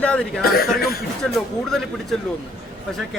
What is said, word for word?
ഇല്ലാതിരിക്കാൻ അത്രയും പിടിച്ചല്ലോ, കൂടുതൽ പിടിച്ചല്ലോ എന്ന്. പക്ഷെ